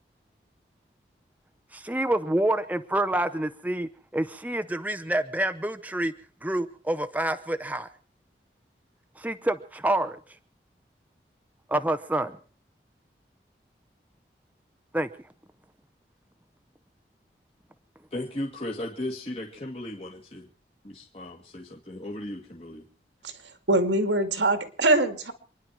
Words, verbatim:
She was watering and fertilizing the seed, and she is the reason that bamboo tree grew over five foot high. She took charge of her son. Thank you. Thank you, Chris. I did see that Kimberly wanted to um, say something. Over to you, Kimberly. When we were talking